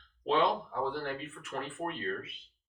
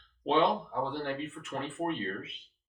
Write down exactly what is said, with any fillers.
Well, I was in the Navy for twenty-four years.